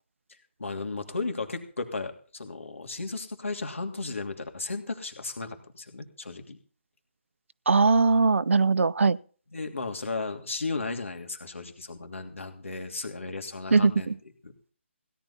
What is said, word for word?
まあ、まあ、トイレカは結構やっぱり、その、新卒の会社半年で辞めたら選択肢が少なかったんですよね、正直。ああ、なるほど。はい。で、まあ、それは信用ないじゃないですか、正直。そんな、なん、なんですぐ辞めるやつ取らなあかんねんっていう。